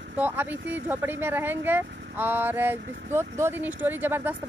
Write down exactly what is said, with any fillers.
तो अब इसी झोपड़ी में रहेंगे और दो दो दिन स्टोरी ज़बरदस्त